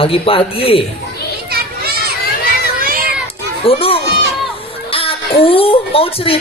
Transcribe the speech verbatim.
Pagi-pagi Gunung, aku mau cerita